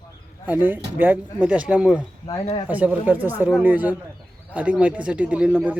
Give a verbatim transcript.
आणि बॅगमध्ये असल्यामुळं अशा प्रकारचं सर्व नियोजन अधिक माहितीसाठी दिलेला नंबर